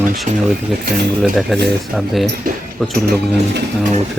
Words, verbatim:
ময়মনসিংহের ওইদিকে ট্রেনগুলো দেখা যায়, সাথে প্রচুর লোকজন উঠে